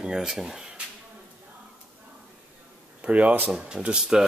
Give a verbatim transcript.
You guys can. Pretty awesome. I just uh